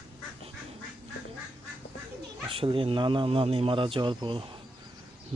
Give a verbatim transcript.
আসলে নানা নানি মারা যাওয়ার পর